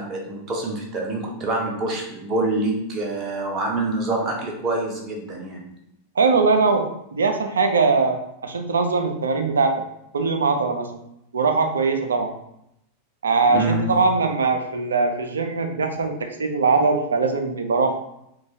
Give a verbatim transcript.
بقيت منتظم في التمرين، كنت باعمل push pull leg وعامل نظام أكل كويس جدًا يعني. حلو الله ينور، دي أحسن حاجة عشان تنظّم التمارين بتاعتك، كل يوم عضلة مثلًا، وراحة كويسة طبعًا. آآ عشان أنت إمم. طبعًا لمّا في ال في الgym بيحصل تكسير العضل، فلازم يبقى راحة.